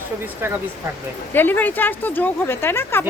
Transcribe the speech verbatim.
একশো বিশ টাকা পিস থাকবে। ডেলিভারি চার্জ তো যোগ হবে তাই না? কাপড়